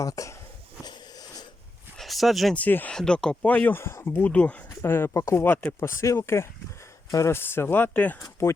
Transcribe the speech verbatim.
Так. Саджанці докопаю, буду е, пакувати посилки, розсилати, потім